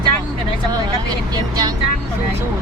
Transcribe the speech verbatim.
จังก็ได้จำเลยก็เป็นเกมจริงจังสู้